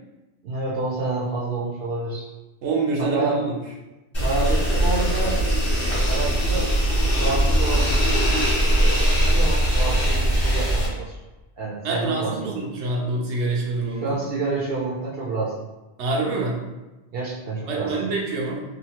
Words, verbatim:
Evet, on seneden fazla olmuş olabilir. on bir sene Hatta falan olmuş. Farabi'nin orada araştırma rahatsız olabilir. Yok, rahatsız bir şey yapmamışlar. Yani Sen sağlık rahatsız rahatsızlığı. mısın şu an bu sigara içme Şu an durumundan? sigara içiyor olmaktan çok rahatsızım. Harbi mi? Gerçekten çok Al- Ali rahatsızım. de içiyor mu?